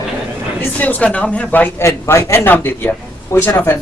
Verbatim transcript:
इसलिए उसका नाम है वाई एन, वाई एन नाम दे दिया, पोजीशन ऑफ